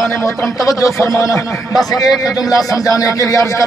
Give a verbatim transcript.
मोहतरम तवज्जो फरमाना, बस एक जुमला समझाने के लिए अर्ज कर